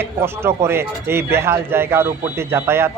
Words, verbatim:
কষ্ট করে এই বেহাল জায়গার উপর দিয়ে যাতায়াত